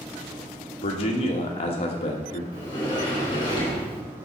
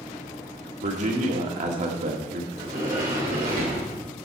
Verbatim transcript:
Virginia, as has been here.